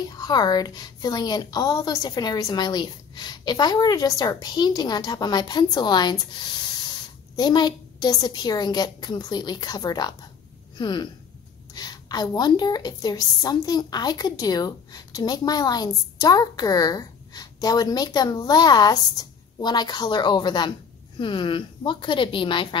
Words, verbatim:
hard filling in all those different areas of my leaf. If I were to just start painting on top of my pencil lines, they might disappear and get completely covered up. Hmm. I wonder if there's something I could do to make my lines darker that would make them last when I color over them. Hmm, what could it be, my friend?